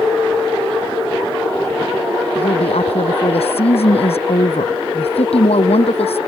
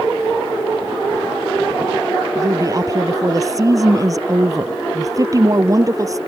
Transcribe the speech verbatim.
We'll be up here before the season is over with fifty more wonderful